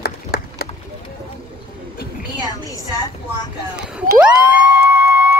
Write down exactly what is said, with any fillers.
Mia Lisa Blanco. Woo!